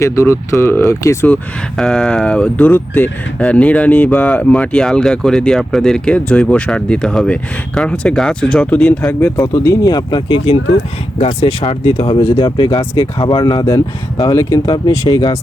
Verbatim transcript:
থেকে দূরত্ব কিছু দূরত্বে নিড়ানি বা মাটি আলগা করে দিয়ে আপনাদেরকে জৈব সার দিতে হবে। কারণ হচ্ছে গাছ যতদিন থাকবে ততদিনই আপনাকে কিন্তু গাছে সার দিতে হবে। যদি আপনি গাছকে খাবার না দেন তাহলে কিন্তু আপনি সেই গাছ